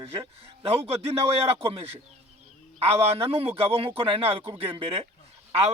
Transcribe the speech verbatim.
ahubwo di nawe yarakomeje abana n'umugabo nkuko nari nabikubwiye mbere